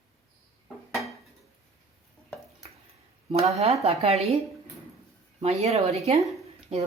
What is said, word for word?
மிளகா தக்காளி மையிற வரைக்கும் இது